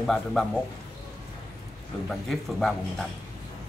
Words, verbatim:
ba trên ba mươi mốt, đường Phan Thiết, phường ba, quận Bình Thạnh.